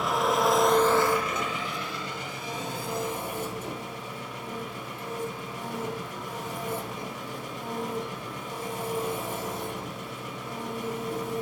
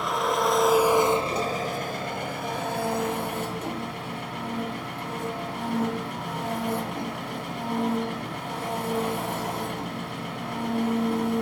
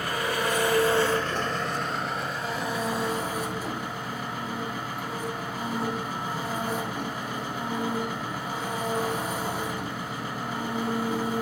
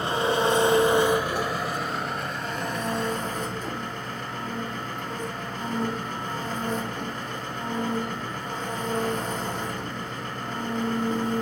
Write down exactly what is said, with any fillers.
(no speech)